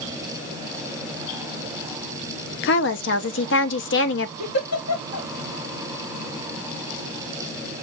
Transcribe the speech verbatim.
Carlos tells us he found you standing up.